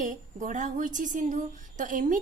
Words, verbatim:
ଗଢ଼ା ହୋଇଛି ସିନ୍ଧୁ। ତ ଏମିତି